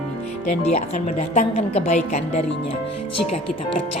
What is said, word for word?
dan Dia akan mendatangkan kebaikan darinya jika kita percaya.